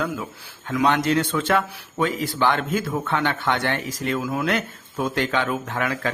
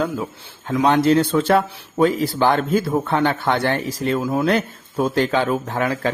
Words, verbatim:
दो। हनुमान जी ने सोचा कोई इस बार भी धोखा न खा जाए, इसलिए उन्होंने तोते का रूप धारण कर